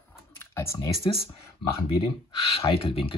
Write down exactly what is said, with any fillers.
Als nächstes machen wir den Scheitelwinkel.